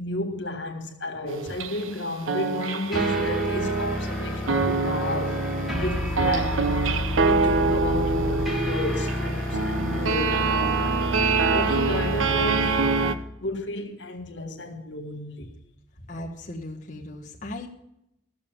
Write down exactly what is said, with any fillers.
new plans arrives, I feel grounded knowing the fuel is observation will now reflect into our goals, dreams, and growth. Waiting garden would feel, would feel endless and lonely. Absolutely, Rose. I